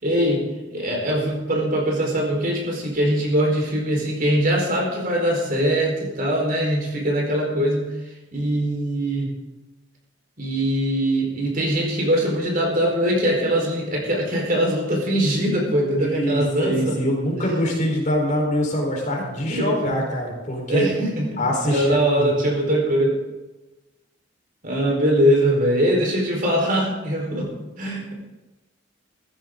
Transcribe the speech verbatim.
Ei, é, eu fico parando pra pensar, sabe o quê? Tipo assim, que a gente gosta de filme assim, que a gente já sabe que vai dar certo e tal, né? A gente fica naquela coisa. E, e, e tem gente que gosta muito de W W E, que é aquelas, li- aquela- que é aquelas lutas fingidas, pô, entendeu? Que é aquelas Isso, isso. danças. Eu nunca gostei de W W E, eu só gostava de jogar, cara, porque Era assistir da é hora, muito. tinha muita coisa. Ah, beleza, velho. Ei, deixa eu te falar. Eu,